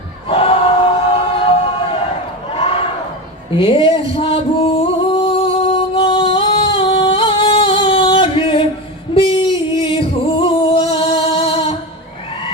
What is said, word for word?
예 하붕어를 미후아